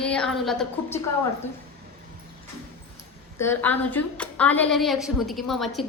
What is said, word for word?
अनुला तर खूप चिकू आवडतो. तर अनुची आलेल्या रिॲक्शन होती की मम्मा चिकू